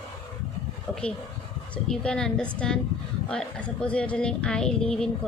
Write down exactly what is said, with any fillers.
Okay, so you can understand, or suppose you are telling I live in